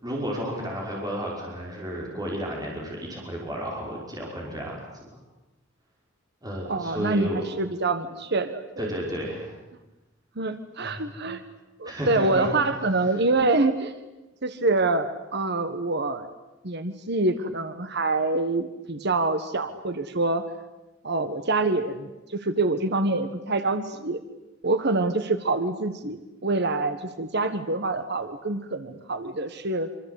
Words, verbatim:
如果说不打算回国的话，可能是过一两年就是一起回国，然后结婚这样子。呃，哦，所以那你还是比较明确的。对对对，嗯，对我的话，可能因为就是呃，我年纪可能还比较小，或者说呃，我家里人就是对我这方面也不太着急。我可能就是考虑自己未来就是家庭规划的话，我更可能考虑的是